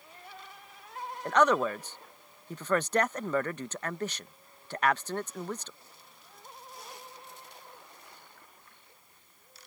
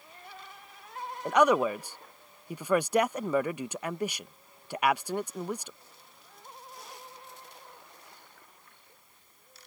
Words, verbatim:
In other words, he prefers death and murder due to ambition, to abstinence and wisdom.